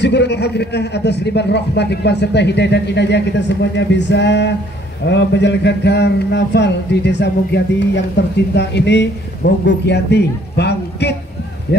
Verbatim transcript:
Syukur alhamdulillah atas lipat rahmat, nikmat serta hidayah dan inayah kita semuanya bisa uh, menjalankan karnaval di Desa Mugyati yang tercinta ini. Monggo Giati bangkit.